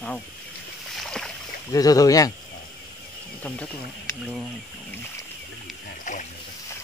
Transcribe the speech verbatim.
Không. Từ từ nha. Chăm chắc luôn.